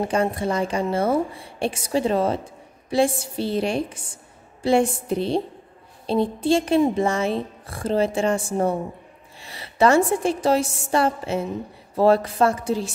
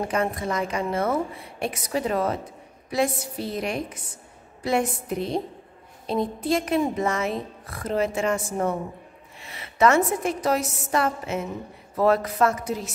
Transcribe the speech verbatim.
kant gelyk aan nul, x kwadraat plus vier x plus drie, en die teken bly groter as nul. Dan sit ek daai stap in, waar ek faktoriseer.